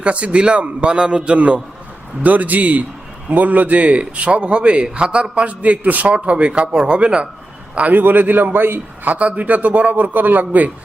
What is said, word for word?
কাছে দিলাম বানানোর জন্য, দর্জি বলল যে সব হবে, হাতার পাশ দিয়ে একটু শর্ট হবে, কাপড় হবে না। আমি বলে দিলাম ভাই হাতা দুইটা তো বরাবর করা লাগবে।